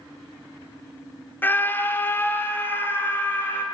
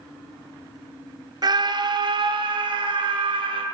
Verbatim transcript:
(no speech)